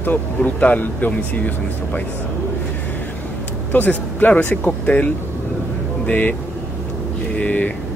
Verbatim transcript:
brutal de homicidios en nuestro país. Entonces, claro, ese cóctel de eh,